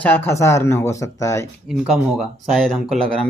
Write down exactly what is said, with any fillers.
अच्छा खासा अर्न हो सकता है, इनकम होगा शायद, हमको लग रहा है।